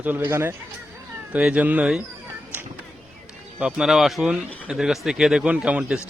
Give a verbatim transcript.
চলবে এখানে, তো এই জন্যই আপনারাও আসুন, এদের কাছ থেকে খেয়ে দেখুন কেমন টেস্টি।